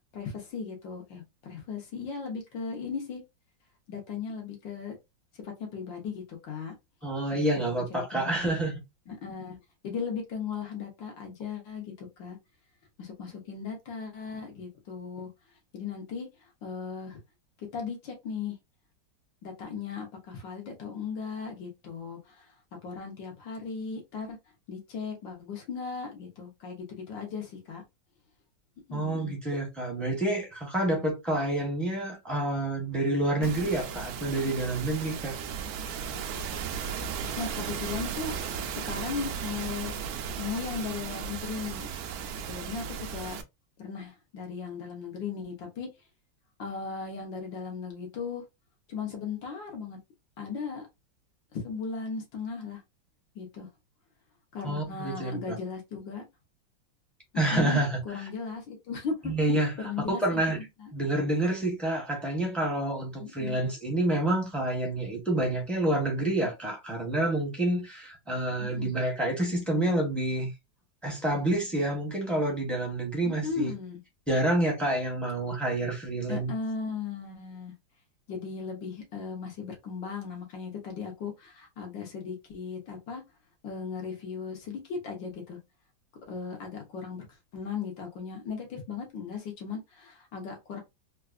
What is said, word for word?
privacy gitu. Eh, privacy ya lebih ke ini sih, datanya lebih ke sifatnya pribadi gitu, Kak. Oh iya, nggak Gitu apa-apa, Kak. ceritanya. Heeh. Jadi lebih ke ngolah data aja gitu, Kak. Masuk-masukin data gitu. Jadi nanti eh, kita dicek nih datanya apakah valid atau enggak gitu. Laporan tiap hari, ntar dicek bagus enggak gitu. Kayak gitu-gitu aja sih, Kak. Oh Mm. gitu ya, Kak. Berarti Kakak dapat kliennya eh, dari luar negeri ya, Kak? Atau dari dalam negeri, Kak? Nah, kebetulan tuh sekarang eh, mau yang dari luar negeri nih. Sebelumnya aku juga pernah dari yang dalam negeri nih, tapi eh, yang dari dalam negeri itu cuman sebentar banget. Ada sebulan setengah lah gitu. Oh Karena gitu ya, nggak Kak. jelas juga. Mm-mm, kurang jelas itu. Iya, iya. Kurang Aku jelas pernah aja, Kak. dengar-dengar sih, Kak. Katanya kalau untuk Mm-mm, freelance ini memang kliennya itu banyaknya luar negeri ya, Kak. Karena mungkin eh, di mm-mm, mereka itu sistemnya lebih established ya. Mungkin kalau di dalam negeri masih mm-mm. jarang ya, Kak, yang mau hire freelance. Heeh. Jadi lebih eh, masih berkembang. Nah, makanya itu tadi aku agak sedikit apa eh, nge-review sedikit aja gitu. Ku- eh, agak kurang berkenan gitu akunya. Negatif banget enggak sih, cuman agak kurang